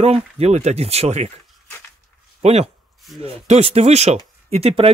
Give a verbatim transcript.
делает один человек. Понял? Да. То есть ты вышел, и ты проверил.